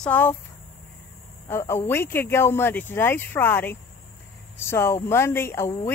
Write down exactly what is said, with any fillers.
off a, a week ago Monday. Today's Friday, so Monday a week